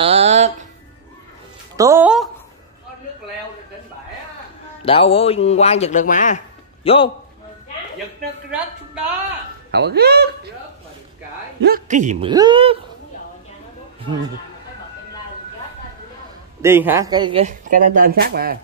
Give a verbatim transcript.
Tốt. Đâu ơi, Quang giật được mà. Vô. Giật nó rớt xuống đó. Không có rớt. Rớt mà đừng cãi. Rớt cái gì mà rớt. Điên hả? Cái cái cái tên khác mà.